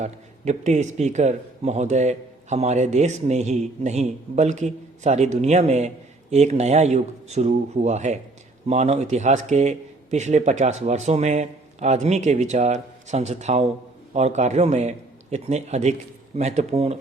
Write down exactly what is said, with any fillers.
Deputy speaker महोदय, हमारे देश में ही नहीं बल्कि सारी दुनिया में एक नया युग शुरू हुआ है। मानव इतिहास के पिछले पचास वर्षों में आदमी के विचार, संस्थाओं और कार्यों में इतने अधिक महत्वपूर्ण